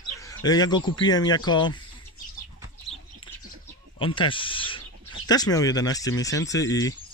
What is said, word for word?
Ja go kupiłem jako... On też... Też miał jedenaście miesięcy i